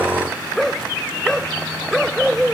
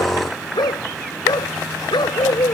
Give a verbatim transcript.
(no speech)